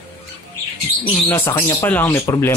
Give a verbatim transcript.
Nasa kanya pa lang, may problema